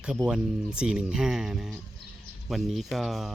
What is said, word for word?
ขบวนสี่หนึ่งห้านะฮะวันนี้ก็